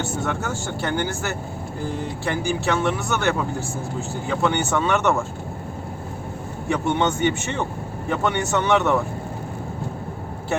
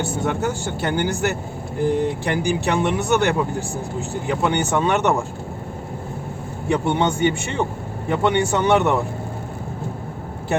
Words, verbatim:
arkadaşlar. Kendiniz de e, kendi imkanlarınızla da yapabilirsiniz bu işleri. Yapan insanlar da var. Yapılmaz diye bir şey yok. Yapan insanlar da var.